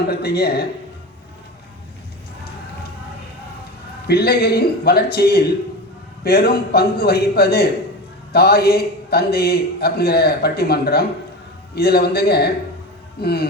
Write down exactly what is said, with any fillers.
பிள்ளைகளின் வளர்ச்சியில் பெரும் பங்கு வகிப்பது தாயே தந்தையே அப்படிங்கிற பட்டிமன்றம். இதில் வந்துங்க